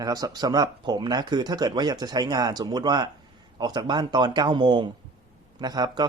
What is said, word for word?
นะครับสำหรับผมนะคือถ้าเกิดว่าอยากจะใช้งานสมมุติว่าออกจากบ้านตอนเก้าโมงนะครับก็